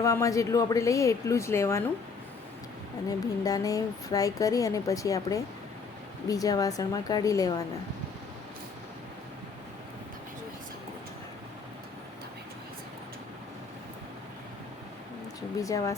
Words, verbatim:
તવામાં જેટલું આપણે લઈએ એટલું જ લેવાનું અને ભીંડાને ફ્રાય કરી અને પછી આપણે બીજા વાસણમાં કાઢી લેવાના. બીજા વાસણ